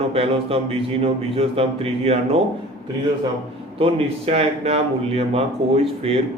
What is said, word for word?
પહેલો સ્તંભ, બીજીનો બીજો સ્તંભ, ત્રીજી આરનો ત્રીજો સ્તંભ. તો નિશ્ચાયકના મૂલ્યમાં કોઈ જ ફેર